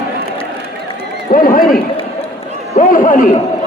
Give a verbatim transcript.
গোল হয়নি, গোল হয়নি।